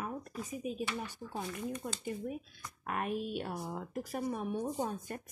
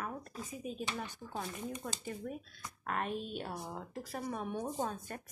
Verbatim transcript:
Out. इसी तरीके से मैं उसको कंटिन्यू करते हुए आई टुक सम मोर कॉन्सेप्ट्स